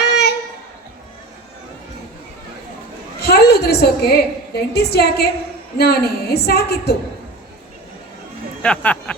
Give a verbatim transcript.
ಹಲ್ಲು ಉದುರಿಸೋಕೆ ಡೆಂಟಿಸ್ಟ್ ಯಾಕೆ? ನಾನೇ ಸಾಕಿತ್ತು.